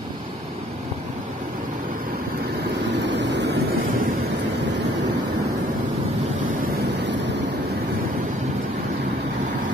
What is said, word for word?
(no speech)